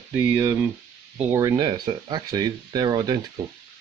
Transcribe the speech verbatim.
the um, bore in there. So actually they're identical.